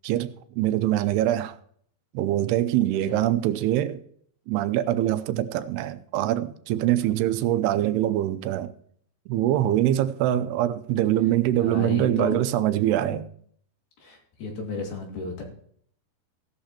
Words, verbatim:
यार मेरे जो मैनेजर है वो बोलता है कि ये काम तुझे मान ले अगले हफ्ते तक करना है, और जितने फीचर्स वो डालने के लिए बोलता है वो हो ही नहीं सकता। और डेवलपमेंट ही हाँ डेवलपमेंट तो ये एक तो बार अगर समझ भी आए। ये तो मेरे साथ भी होता है।